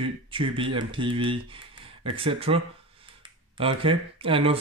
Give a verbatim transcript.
Tubi, M T V, et cetera. Okay, and